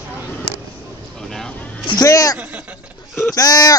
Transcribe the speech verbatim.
Oh, now? There! There!